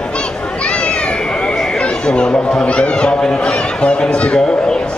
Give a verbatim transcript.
Still a long time to go, five minutes, five minutes to go.